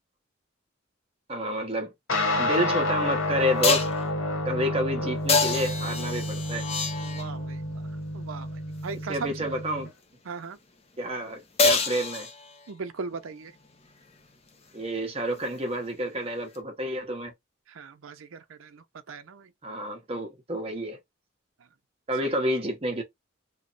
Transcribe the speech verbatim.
हाँ, मतलब दिल छोटा मत करे दोस्त, कभी-कभी जीतने के लिए हारना भी पड़ता है। वाह भाई वाह! वाह भाई! भाई इसके कसम पीछे से बताऊँ हाँ, हाँ। क्या क्या प्रेरणा है? बिल्कुल बताइए। ये शाहरुख खान की बाज़ीगर का डायलॉग तो पता ही है तुम्हें? हाँ, बाज़ीगर का डायलॉग पता है ना भाई। हाँ, तो तो वही है। हाँ, सही कभी-कभी जीतने के